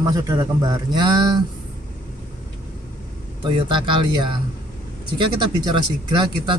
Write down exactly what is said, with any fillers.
sama saudara kembarnya Toyota Calya. Jika kita bicara Sigra, kita